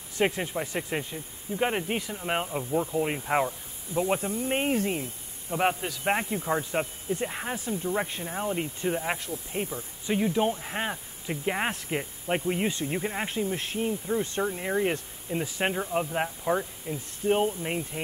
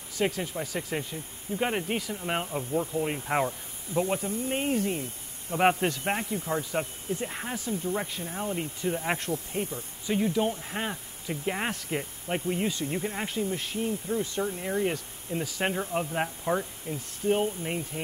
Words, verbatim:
six inch by six inch, you've got a decent amount of work holding power. But what's amazing about this vacuum card stuff is it has some directionality to the actual paper. So you don't have to gasket like we used to. You can actually machine through certain areas in the center of that part and still maintain